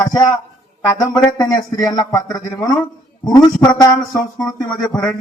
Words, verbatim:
अशा कादंबऱ्यात त्यांनी स्त्रियांना पात्र दिले. म्हणून पुरुष प्रधान संस्कृतीमध्ये भरडली